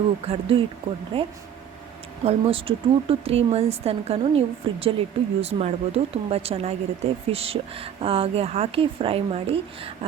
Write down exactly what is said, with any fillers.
ಕರೆದು ಇಟ್ಕೊಂಡ್ರೆ almost two to three months ತನಕನೂ ನೀವು ಫ್ರಿಜ್ಜಲ್ಲಿಟ್ಟು ಯೂಸ್ ಮಾಡ್ಬೋದು. ತುಂಬ ಚೆನ್ನಾಗಿರುತ್ತೆ. ಫಿಶ್ ಹಾಗೆ ಹಾಕಿ ಫ್ರೈ ಮಾಡಿ